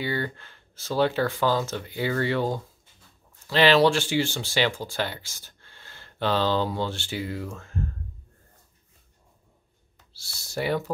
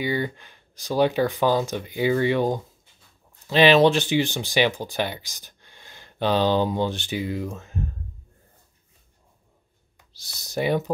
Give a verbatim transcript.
here, select our font of Arial, and we'll just use some sample text. Um, we'll just do sample